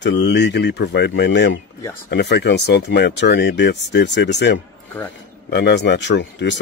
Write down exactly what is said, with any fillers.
to legally provide my name. Yes. And if I consult my attorney, they'd, they'd say the same. Correct. And that's not true. Do you